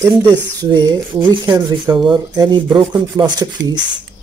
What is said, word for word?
In this way, we can recover any broken plastic piece